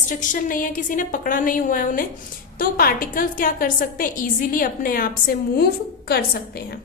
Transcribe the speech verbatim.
Restriction नहीं है, किसी ने पकड़ा नहीं हुआ है उन्हें, तो पार्टिकल्स क्या कर सकते हैं, इजीली अपने आप से मूव कर सकते हैं।